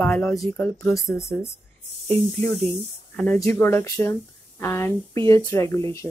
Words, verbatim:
biological processes including energy production and pH regulation.